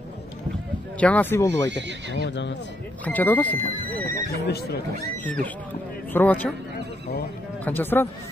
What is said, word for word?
Жаңасы болды байке. О, жаңасы. Қаншада отырсың? жүз беш лира отырсың. жүз беш. Сұрап атшы? О. Қанша сұрады?